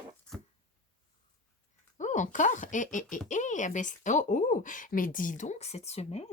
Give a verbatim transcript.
Oh, encore? Et, et, et, et, ah ben, c- oh, oh, mais dis donc, cette semaine.